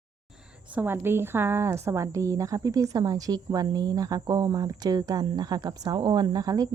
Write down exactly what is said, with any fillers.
สวัสดีค่ะสวัสดีนะคะพี่ๆสมาชิกวันนี้นะคะก็มาเจอกันนะคะกับสาวออนนะคะเลข